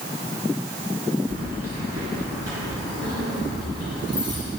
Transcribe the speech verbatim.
(no speech)